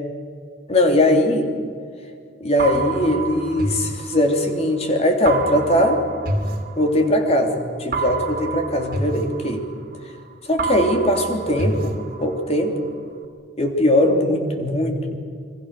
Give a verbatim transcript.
Não, e aí, e aí eles fizeram o seguinte, aí tá, vou tratar, voltei pra casa, tive alta, voltei pra casa, melhorei, ok. Só que aí passa um tempo, pouco tempo, eu pioro muito, muito.